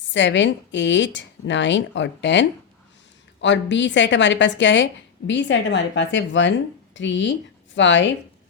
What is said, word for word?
Seven, eight, nine और ten. और B set हमारे पास क्या है? बी सेट हमारे पास है वन, थ्री, फाइव,